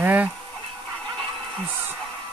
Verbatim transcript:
えー、よし。